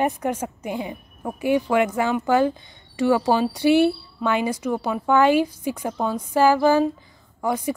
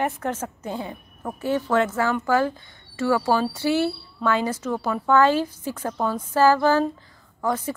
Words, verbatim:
Express कर सकते हैं। Okay, for example two upon three, minus two upon five, six upon seven और six